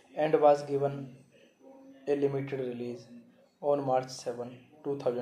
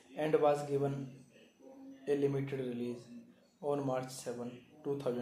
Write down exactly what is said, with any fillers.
and was given a limited release on March seventh, two thousand